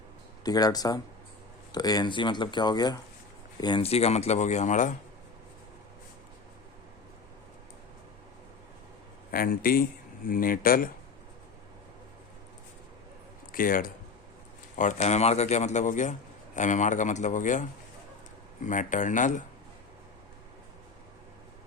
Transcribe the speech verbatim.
ठीक है डॉक्टर साहब। तो ए एन सी मतलब क्या हो गया? ए एन सी का मतलब हो गया हमारा एंटी नेटल केयर। और एम एम आर का क्या मतलब हो गया? एम एम आर का मतलब हो गया मैटरनल